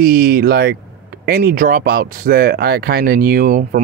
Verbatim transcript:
The like any dropouts that I kind of knew from